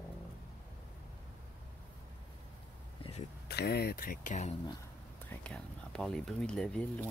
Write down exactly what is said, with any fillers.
C'est très très calme, très calme. À part les bruits de la ville, loin.